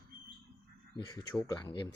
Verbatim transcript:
นี่คือโชคหลัง เอ็ม